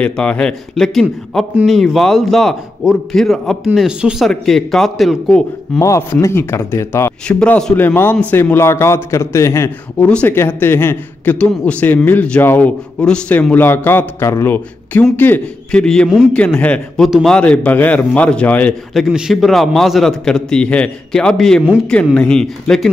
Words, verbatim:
देता है, लेकिन अपनी वालदा और फिर अपने ससुर के कातिल को माफ नहीं कर देता। शिब्रा सुलेमान से मुलाकात करते हैं और उसे कहते हैं कि तुम उसे मिल जाओ और उससे मुलाकात कर लो, क्योंकि फिर ये मुमकिन है वो तुम्हारे बगैर मर जाए। लेकिन शिब्रा माजरत करती है कि अब ये मुमकिन नहीं, लेकिन